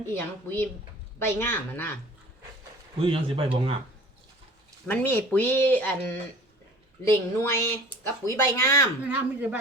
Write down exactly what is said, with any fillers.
อีหยังปุ๋ยใบงามอ่ะนะปุ๋ยยังสิใบบ่งามมันมีปุ๋ยอันเล่งหน่วยกับปุ๋ยใบงาม